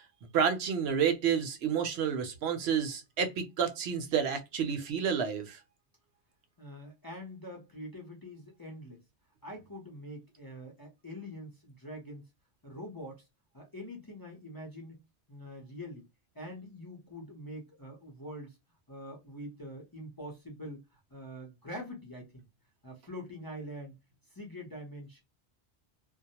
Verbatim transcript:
Branching narratives, emotional responses, epic cutscenes that actually feel alive. Uh, and the creativity is endless. I could make uh, a- aliens, dragons, robots, uh, anything I imagine uh, really. And you could make uh, worlds uh, with uh, impossible uh, gravity, I think. A floating island, secret dimension.